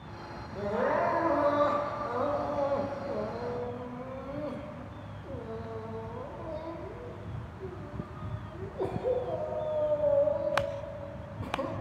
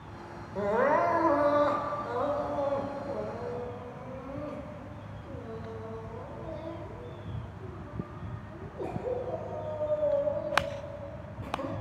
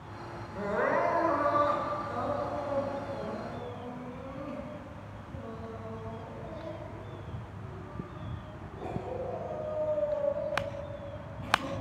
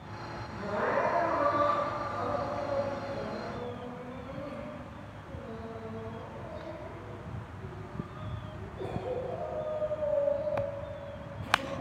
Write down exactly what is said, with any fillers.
(no speech)